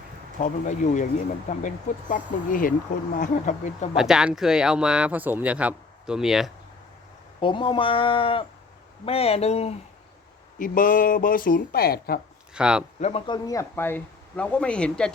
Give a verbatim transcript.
พอมันมาอยู่อย่างนี้มันทำเป็นฟุตฟัดเมื่อกี้เห็นคนมาทำเป็นตะบัดอาจารย์เคยเอามาผสมยังครับตัวเมียผมเอามาแม่หนึ่งอีเบอร์เบอร์ศูนย์แปดครับครับแล้วมันก็เงียบไปเราก็ไม่เห็นจะ